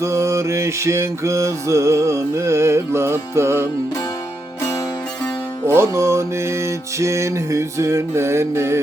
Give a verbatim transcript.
eşin kızın evlattan, onun için hüzünlenir.